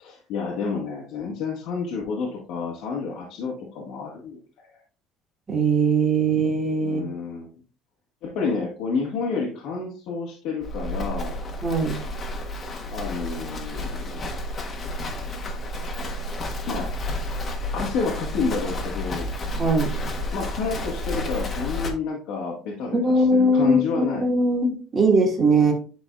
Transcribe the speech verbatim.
いや、でもね、全然さんじゅうごどとかさんじゅうはちどとかもあるよね。うーええ。ん。やっぱりね、こう日本より乾燥してるから、はい。あの、まあ、汗はかくんだろうけど、はい。まあ、カラッとしてるからそんなになんかベタベタしてる感じはない。うーん、いいですね。